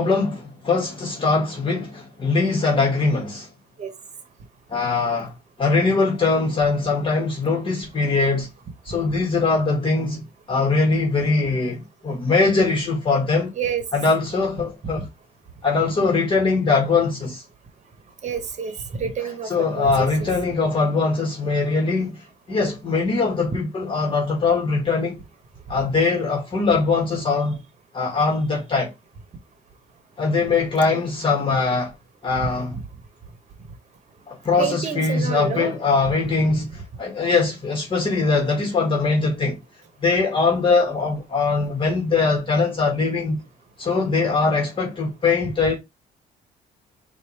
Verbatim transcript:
Problem first starts with lease and agreements, Yes. uh, renewal terms, and sometimes notice periods. So these are the things are really very major issue for them, and Yes. also and also returning the advances. Yes. Yes. Returning of So uh, advances is. returning of advances may really, yes, many of the people are not at all returning uh, their uh, full advances on uh, on that time, and they may claim some uh, um, process Waitings and fees, all, uh, pay, no? uh, waitings. Uh, yes, especially that, that is what the major thing. They on the on on when the tenants are leaving, so they are expect to paint it